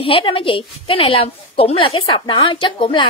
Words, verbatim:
hết đó mấy chị. Cái này là cũng là cái sọc đó, chất cũng là